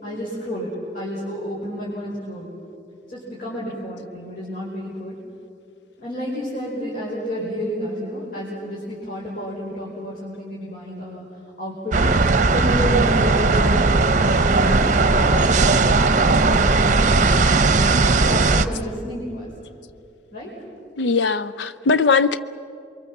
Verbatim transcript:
I'll just scroll. I'll just o- open my phone and scroll. So it's become a default thing, which is not really good. And like you said, like, as if they're hearing us, you know, as if just we thought about it, we talked about something, maybe buying a outfit. Listening to us, right? Yeah, but one